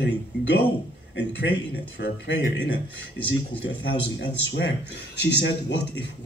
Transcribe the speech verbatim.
Go and pray in it, for a prayer in it is equal to a thousand elsewhere. She said, what if